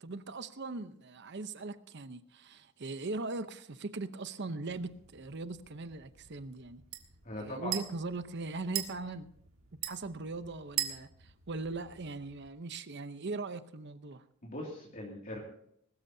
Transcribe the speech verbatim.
طب انت اصلا عايز اسالك يعني ايه إيه رايك في فكره اصلا لعبه رياضه كمال الاجسام دي يعني؟ انا إيه طبعا وجهه نظرك ليها؟ هل هي فعلا تتحسب رياضه ولا ولا لا يعني؟ مش يعني ايه رايك في الموضوع؟ بص،